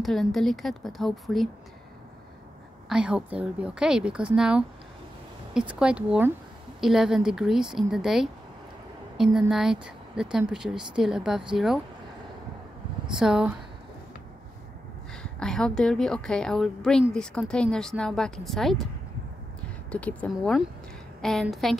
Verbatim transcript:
and delicate, but hopefully I hope they will be okay, because now it's quite warm, eleven degrees in the day. In the night the temperature is still above zero, so I hope they will be okay. I will bring these containers now back inside to keep them warm. And thank you